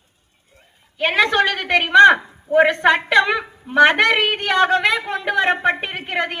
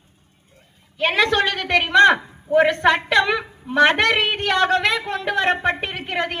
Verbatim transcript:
என்ன சொல்லுது தெரியுமா? ஒரு சட்டம் மத ரீதியாகவே கொண்டு வரப்பட்டிருக்கிறது